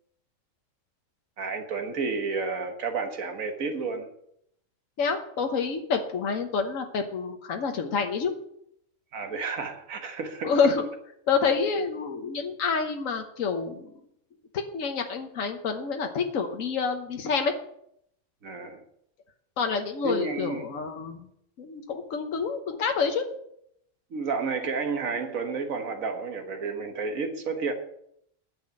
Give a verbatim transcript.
À, anh Tuấn thì ờ, các bạn trẻ mê tít luôn. Thế á, tớ thấy tệp của Hà Anh Tuấn là tệp khán giả trưởng thành ấy chứ. À thế à? Ừ, tớ thấy những ai mà kiểu thích nghe nhạc anh Hà Anh Tuấn với cả thích kiểu đi ờ, đi xem ấy, À, toàn là những nhưng người kiểu ờ, cũng cứng cứng cứng cáp rồi đấy chứ. dạo này cái anh Hà Anh Tuấn đấy còn hoạt động không nhỉ? Bởi vì mình thấy ít xuất hiện.